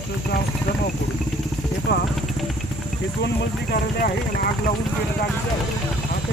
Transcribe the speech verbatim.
जमा करू. हे पहा, हे दोन मजली कार्यालय आहे आणि आग लावून गेलं जागेचं आहे.